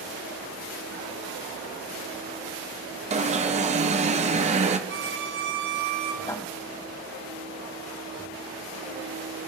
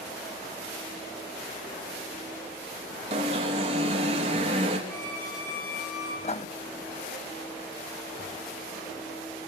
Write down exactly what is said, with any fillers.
(no speech)